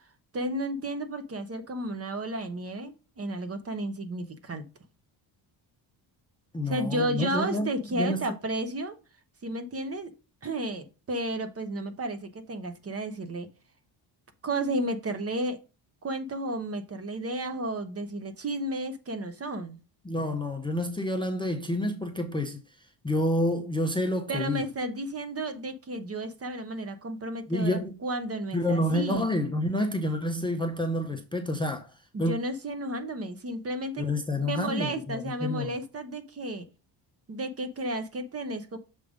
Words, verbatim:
Entonces no entiendo por qué hacer como una bola de nieve en algo tan insignificante. O sea, No, yo, no, yo yo no, te yo quiero, no te sé. aprecio, ¿sí me entiendes? Pero pues no me parece que tengas que ir a decirle cosas y meterle cuentos o meterle ideas o decirle chismes que no son. No, no, yo no estoy hablando de chismes porque pues yo, yo sé lo que Pero me vi. estás diciendo de que yo estaba de una manera Y yo, comprometedora cuando no es pero no se enoje, así. no se enoje que yo no le estoy faltando el respeto, o sea, Yo no estoy enojándome, no se simplemente está me enojando. molesta, o sea, me molesta de que, de que creas que tenés co-